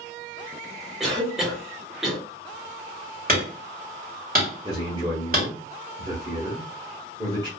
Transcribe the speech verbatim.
Does he enjoy music, the theater, or the